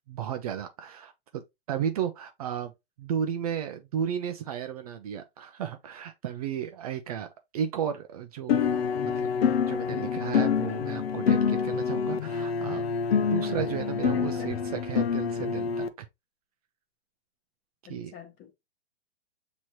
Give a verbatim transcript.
बहुत ज़्यादा। तो तभी तो अ, दूरी में दूरी ने शायर बना दिया। तभी एक अ, एक और जो मतलब जो मैंने लिखा है वो मैं आपको डेडिकेट करना चाहूँगा। अ, दूसरा जो है ना मेरा वो शीर्षक है दिल से दिल तक कि अच्छा, तो